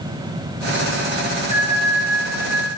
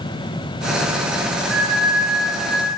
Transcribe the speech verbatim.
(no speech)